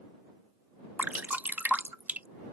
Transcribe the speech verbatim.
(no speech)